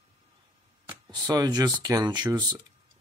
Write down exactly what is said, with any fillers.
So you just can choose